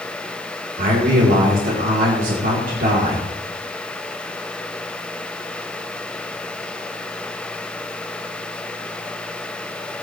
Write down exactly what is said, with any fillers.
I realized that I was about to die.